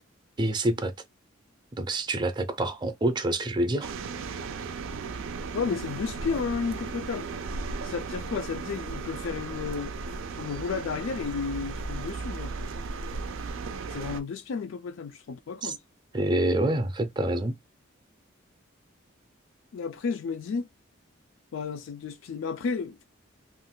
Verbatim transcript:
et ses pattes. Donc si tu l'attaques par en haut, tu vois ce que je veux dire? Ouais, mais c'est deux spires, un hippopotame. Ça veut dire quoi? Ça veut dire qu'il peut faire une, une roulade arrière et il est dessus. C'est vraiment deux spires, un hippopotame, je te rends pas compte. Et ouais, en fait, t'as raison. Et après, je me dis, bah non, c'est deux spies. Mais après,